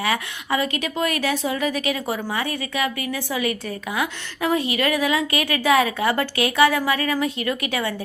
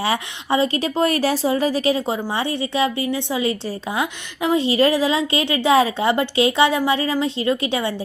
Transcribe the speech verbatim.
அவகிட்ட போய் இதை சொல்கிறதுக்கு எனக்கு ஒரு மாதிரி இருக்குது அப்படின்னு சொல்லிட்டு இருக்கான். நம்ம ஹீரோயின் இதெல்லாம் கேட்டுட்டு தான் இருக்கா. பட் கேட்காத மாதிரி நம்ம ஹீரோ கிட்ட வந்து